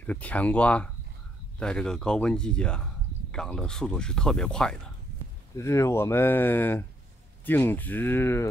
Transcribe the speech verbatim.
这个甜瓜在这个高温季节啊，长的速度是特别快的。这是我们定植